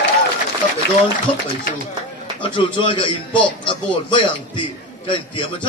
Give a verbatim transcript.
啊，别多吸为主，啊，做做一个音波，啊，无乜人跌，跟人点啊。